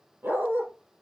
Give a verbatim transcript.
(no speech)